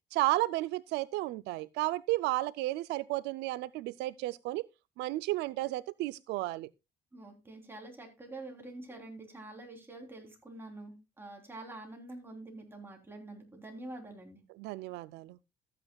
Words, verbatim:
చాలా బెనిఫిట్స్ అయితే ఉంటాయి. కాబట్టి వాళ్ళకేది సరిపోతుంది అన్నట్టు డిసైడ్ చేసుకొని మంచి మెంటర్స్ అయితే తీసుకోవాలి. ఓకే. చాలా చక్కగా వివరించారండి. చాలా విషయాలు తెలుసుకున్నాను. ఆహ్, చాలా ఆనందంగా ఉంది మీతో మాట్లాడినందుకు. ధన్యవాదాలండి. ధన్యవాదాలు.